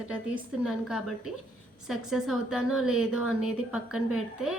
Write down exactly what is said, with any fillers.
తీస్తున్నాను కాబట్టి సక్సెస్ అవుతానో లేదో అనేది పక్కన పెడితే